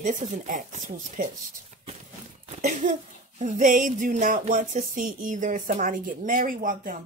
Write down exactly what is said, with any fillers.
This is an ex who's pissed. They do not want to see either somebody get married, walk down